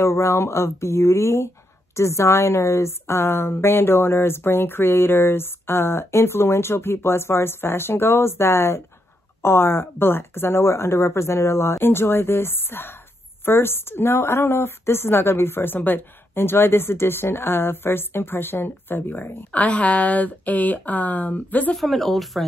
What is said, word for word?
the realm of beauty, designers, um, brand owners, brand creators, uh, influential people as far as fashion goes that are Black, because I know we're underrepresented a lot. Enjoy this first, no, I don't know if this is not going to be the first one, but enjoy this edition of First Impression February. I have a um, visit from an old friend.